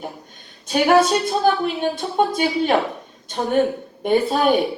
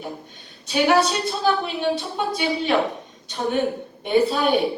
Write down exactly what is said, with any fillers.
제가 실천하고 있는 첫 번째 훈련, 저는 매사에